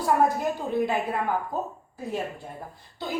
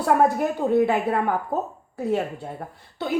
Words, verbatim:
समझ गए तो रे डायग्राम आपको क्लियर हो जाएगा। तो